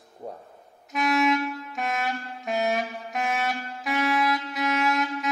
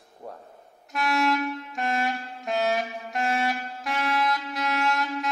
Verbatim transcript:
Qua.